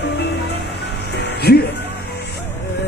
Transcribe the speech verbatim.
Yeah.